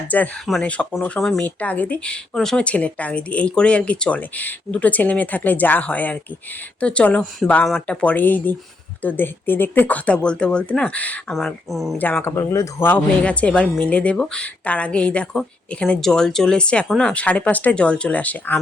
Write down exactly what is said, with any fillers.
যা মানে কোনো সময় মেয়েরটা আগে দিই, কোনো সময় ছেলেরটা আগে দিই, এই করেই আর কি চলে। দুটো ছেলে মেয়ে থাকলে যা হয় আর কি। তো চলো বাবা মারটা পরেই দিই। তো দেখতে দেখতে কথা বলতে বলতে না আমার জামা কাপড়গুলো ধোয়াও হয়ে গেছে, এবার মেলে দেব। তার আগে এই দেখো এখানে জল চলে এসছে, এখন না সাড়ে পাঁচটায় জল চলে আসে।